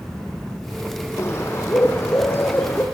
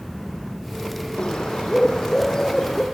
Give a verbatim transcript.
(no speech)